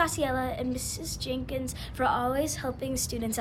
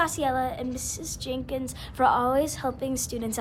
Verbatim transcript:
Graciela and Missus Jenkins for always helping students